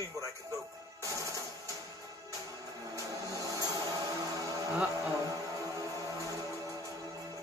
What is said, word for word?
what I can do. Uh-oh.